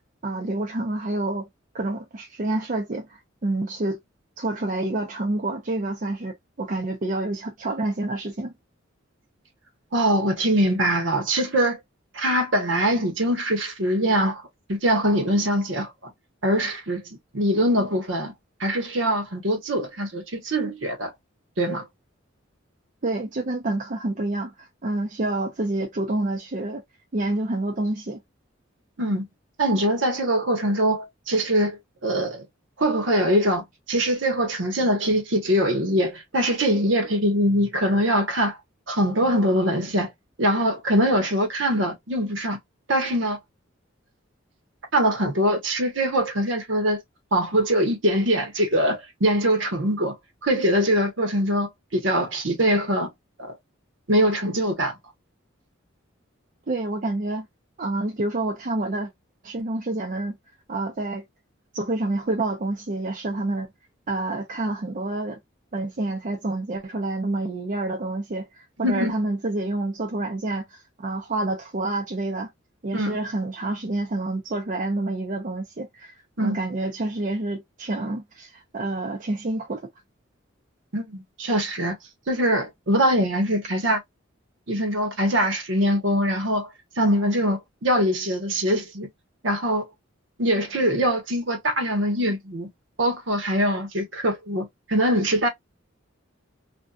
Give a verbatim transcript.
呃流程，还有各种实验设计，嗯，去做出来一个成果，这个算是我感觉比较有挑挑战性的事情。哦，我听明白了。其实它本来已经是实验和实践和理论相结合，而实际理论的部分还是需要很多自我探索去自觉的，对吗？对，就跟本科很不一样，嗯，需要自己主动的去研究很多东西。嗯，那你觉得在这个过程中，其实呃，会不会有一种，其实最后呈现的 P P T 只有一页，但是这一页 P P T 你可能要看很多很多的文献，然后可能有时候看的用不上，但是呢，看了很多，其实最后呈现出来的仿佛只有一点点这个研究成果，会觉得这个过程中比较疲惫和呃没有成就感了。对，我感觉，嗯、比如说我看我的师兄师姐们，呃，在组会上面汇报的东西，也是他们呃看了很多文献才总结出来那么一页儿的东西，或者是他们自己用作图软件啊、画的图啊之类的，也是嗯很长时间才能做出来那么一个东西，嗯，嗯感觉确实也是挺呃挺辛苦的吧。嗯，确实，就是舞蹈演员是台下一分钟，台下十年功，然后像你们这种药理学的学习，然后也是要经过大量的阅读，包括还要去克服，可能你是带